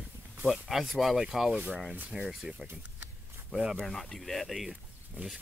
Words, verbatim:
But that's why I like hollow grinds. Here, see if I can. Well, I better not do that. They, I just